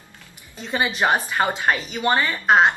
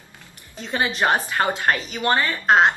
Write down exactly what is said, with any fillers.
You can adjust how tight you want it at